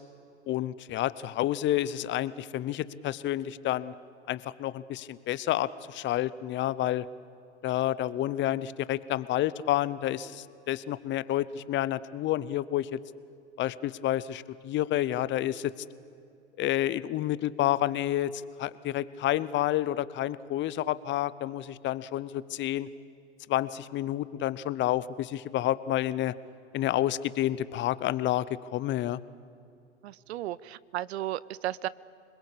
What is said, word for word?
Und ja, zu Hause ist es eigentlich für mich jetzt persönlich dann einfach noch 'n bisschen besser abzuschalten, ja, weil da da wohnen wir eigentlich direkt am Waldrand, da ist da ist noch mehr deutlich mehr Natur und hier, wo ich jetzt beispielsweise studiere, ja, da ist jetzt, äh, in unmittelbarer Nähe jetzt kei direkt kein Wald oder kein größerer Park. Da muss ich dann schon so zehn, zwanzig Minuten dann schon laufen, bis ich überhaupt mal in 'ne in 'ne ausgedehnte Parkanlage komme, ja. Ach so, also ist das dann